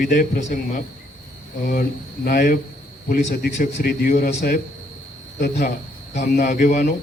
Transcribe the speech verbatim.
વિદાય પ્રસંગમાં નાયબ પોલીસ અધિક્ષક શ્રી દિયોરા સાહેબ તથા ગામના આગેવાનો